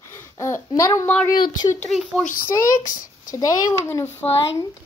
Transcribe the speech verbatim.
Uh, Metal Mario two three four six. Today we're gonna find